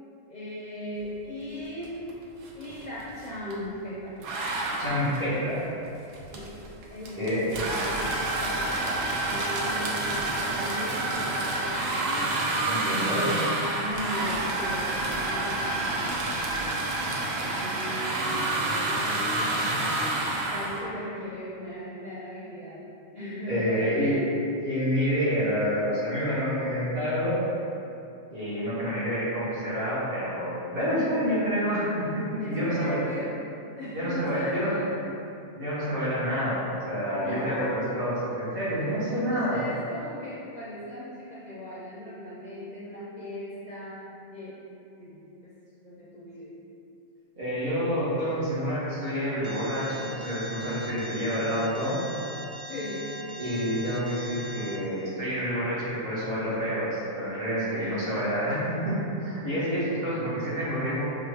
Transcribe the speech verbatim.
E il ciampetta. Ciampetta. E Eh, y, y mi idea era, o sea, a mí me lo han comentado y no tengo ni idea de cómo será, pero debe ser, yo creo. Yo no se lo, Un'esperienza. yo no se lo, yo no, yo no se lo voy a dar nada. O sea, yo entiendo No, otras cosas. En serio, yo no sé no sé, es nada. como que cuál es la música que bailan normalmente en una fiesta, eh, sí, pues lo que tú vives. Eh, yo tengo que simular que estoy ebrio, borracho, porque sabes que usualmente soy el que lleva el auto. Sí. Y tengo que decir que estoy ebrio, borracho y que por eso bailo feo, este, pero mi idea es que no se vaya. Y es, y es chistoso porque si tengo ritmo.